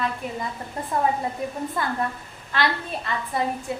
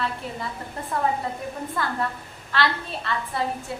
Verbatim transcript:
केला तर कसा वाटला ते पण सांगा. आणि आजचा विचार